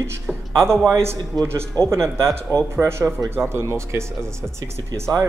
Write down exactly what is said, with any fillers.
Otherwise, it will just open at that all pressure, for example, in most cases, as I said, sixty P S I.